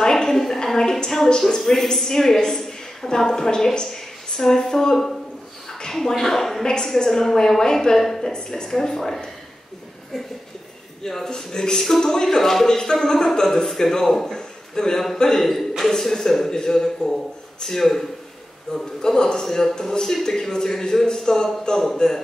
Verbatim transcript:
And, and I could tell that she was really serious about the project, so I thought, okay, why not? Mexico's a long way away, but let's, let's go for it. いや、私メキシコ遠いからあんまり行きたくなかったんですけど、でもやっぱり修正も非常にこう強い、なんていうかな、私にやってほしいって気持ちが非常に伝わったので。